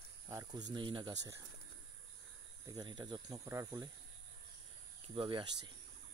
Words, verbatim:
আর খোঁজ নেই না গাছের। দেখেন এটা যত্ন করার ফলে কিভাবে আসছে।